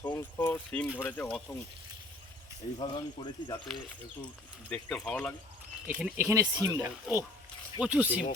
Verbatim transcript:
অসংখ্য সিম ধরেছে, অসংখ্য। এইভাবে আমি করেছি যাতে একটু দেখতে ভালো লাগে। এখানে এখানে সিম দেখ, ও প্রচুর সিম,